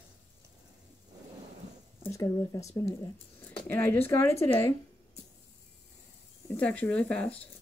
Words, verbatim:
I just got a really fast spin right there. And I just got it today. It's actually really fast.